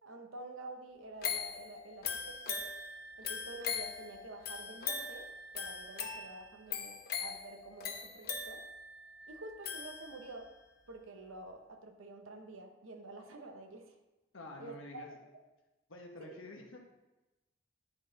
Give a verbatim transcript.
Antón Gaudí era el, el, el arquitecto, entonces todos los días tenía que bajar del monte para ir a la Sagrada Familia a ver cómo era su proyecto. Y justo al final se murió porque lo atropelló un tranvía yendo a la Sagrada Iglesia. Ah, no me digas. Vaya tragedia.